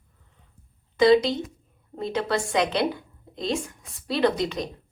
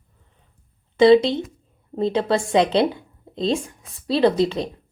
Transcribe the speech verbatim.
thirty meter per second is speed of the train.